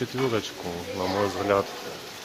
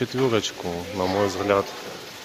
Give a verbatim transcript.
Четверочку, на мой взгляд,